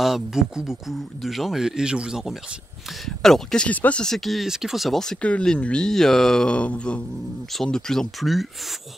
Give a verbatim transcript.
à beaucoup beaucoup de gens et, et je vous en remercie. Alors, qu'est-ce qui se passe? C'est que ce qu'il faut savoir, c'est que les nuits euh, sont de plus en plus froides.